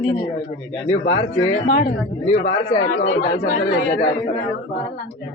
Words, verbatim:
ನೀವು ಬಾರಿಸಿ ನೀವು ಬಾರಿಸಿ ಡ್ಯಾನ್ಸ್ ಆಡ್ತಾರೆ